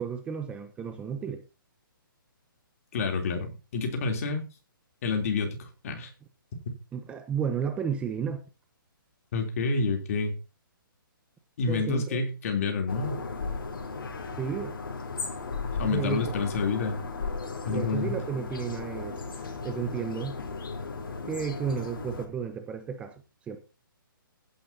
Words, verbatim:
cosas que no sean, que no son útiles. Claro, claro. ¿Y qué te parece el antibiótico? Ah, Eh, Bueno, la penicilina. ok, ok. Se Inventos siente, que cambiaron, ¿no? sí, Aumentaron la esperanza de vida. de hecho sí, la Ujú. penicilina es, es entiendo que, que una respuesta prudente para este caso, siempre.